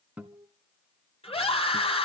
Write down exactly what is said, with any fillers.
(no speech)